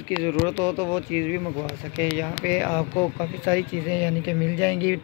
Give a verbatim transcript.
की ज़रूरत हो तो वो चीज़ भी मंगवा सकें। यहाँ पे आपको काफ़ी सारी चीज़ें यानी कि मिल जाएंगी।